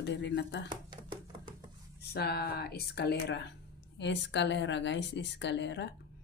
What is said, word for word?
Diri na ta sa eskalera. Eskalera guys, eskalera.